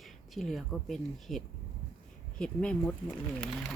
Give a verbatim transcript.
ที่เหลือก็เป็นเห็ดเห็ดแม่มดหมดเลยนะคะ